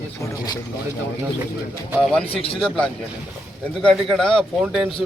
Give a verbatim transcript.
One సిక్స్టీదే plan చేయండి. ఎందుకంటే ఇక్కడ ఫౌంటైన్స్